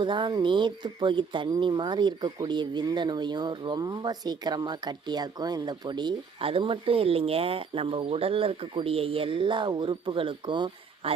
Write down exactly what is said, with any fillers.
தான் நேற்று போய் தண்ணி மாதிரி இருக்கக்கூடிய விந்தணுவையும் ரொம்ப சீக்கிரமாக கட்டியாக்கும் இந்த பொடி. அது மட்டும் இல்லைங்க, நம்ம உடலில் இருக்கக்கூடிய எல்லா உறுப்புகளுக்கும்